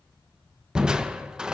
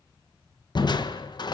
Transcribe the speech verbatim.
(no speech)